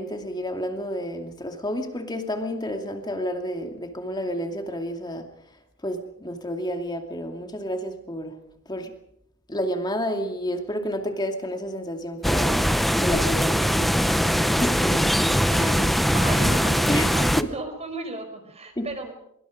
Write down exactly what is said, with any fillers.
seguir hablando de nuestros hobbies porque está muy interesante hablar de, de cómo la violencia atraviesa pues nuestro día a día, pero muchas gracias por, por la llamada y espero que no te quedes con esa sensación. No, fue muy loco, pero